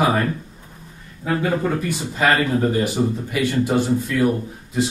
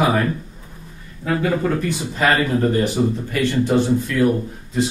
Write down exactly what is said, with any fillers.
time. And I'm going to put a piece of padding under there so that the patient doesn't feel discomfort.